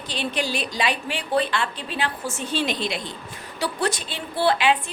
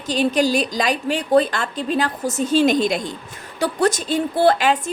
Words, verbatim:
कि इनके लाइफ में कोई आपके बिना खुशी ही नहीं रही। तो कुछ इनको ऐसी